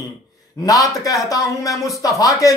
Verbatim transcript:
नात कहता हूं मैं मुस्तफा के